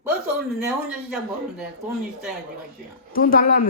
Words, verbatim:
버스 오는데 내 혼자 시장 보는데 돈 있어야지. 그냥. 돈 달라며.